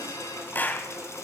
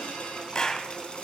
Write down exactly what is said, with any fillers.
(no speech)